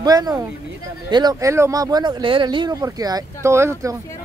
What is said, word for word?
Bueno, es lo, es lo más bueno leer el libro porque hay, todo eso te...